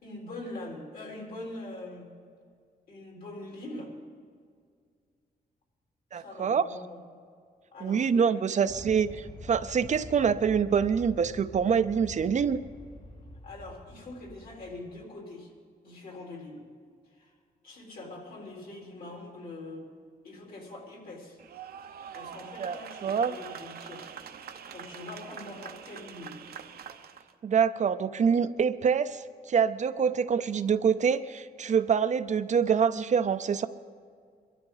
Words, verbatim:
une bonne lame, euh, une bonne, euh, une bonne lime, ça va D'accord. prendre Oui, alors non, bah ça c'est... Enfin, c'est qu'est-ce qu'on appelle une bonne lime? Parce que pour moi, une lime, c'est une lime. alors il faut que déjà elle ait deux côtés différents de lime. Tu tu vas pas prendre les vieilles limes à ongles, euh, il faut qu'elles soient épaisses. Parce qu'en fait, après, tu vas D'accord. les boucler. Donc, je vais pas prendre n'importe quelle lime. D'accord, donc une lime épaisse qui a deux côtés. Quand tu dis deux côtés, tu veux parler de deux grains différents, c'est ça?